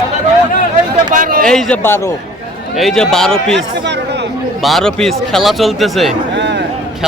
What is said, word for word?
এই যে বারো এই যে বারো পিস বারো পিস খেলা চলতেছে।